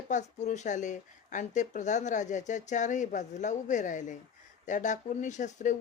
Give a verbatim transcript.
पाच पुरुष आले आणि ते प्रधान राजाच्या चारही बाजूला उभे राहिले. त्या डाकूंनी शस्त्रे